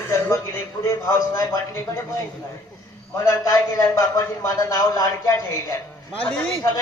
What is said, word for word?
जन्म केले पुढे भाऊसाहेब पाटलेकडे पैसे नाही म्हणून काय केलं बापाची माझं नाव लाडक्या ठेवल्या